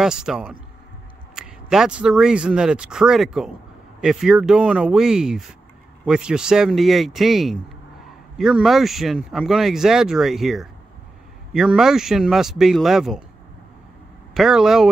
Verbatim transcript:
rest on. That's the reason that it's critical. If you're doing a weave with your seventy eighteen, your motion, I'm going to exaggerate here, your motion must be level, parallel with